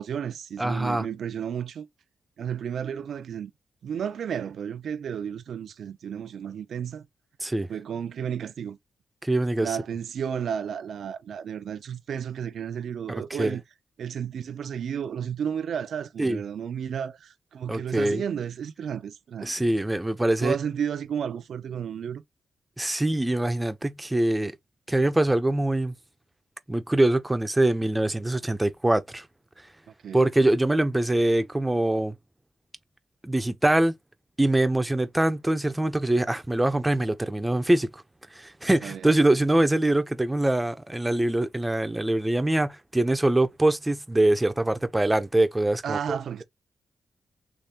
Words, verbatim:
emociones, sí, eso me, me Ajá. impresionó mucho. Es el primer libro con el que sentí, no el primero, pero yo creo que de los libros con los que sentí una emoción más intensa Sí. fue con Crimen y Castigo. Crimen y La castigo. tensión, la, la, la, la- de verdad, el suspenso que se crea en ese libro, o, o Ok. el, el sentirse perseguido, lo siente uno muy real, ¿sabes? Como que de Sí. verdad uno mira, como que lo Ok. está haciendo, es, es interesante, es interesante. Sí, me, me ¿Tú has parece. sentido así como algo fuerte con un libro? Sí, imagínate que, que a mí me pasó algo muy, muy curioso con ese de mil novecientos ochenta y cuatro. Ok, Porque yo, yo me lo empecé como digital y me emocioné tanto en cierto momento que yo dije, ah, me lo voy a comprar y me lo termino en físico. está Entonces, si bien. uno, si uno ve ese libro que tengo en la, en la, libro- en la, en la librería mía, tiene solo post-its de cierta parte para adelante, de cosas como... Ah, porque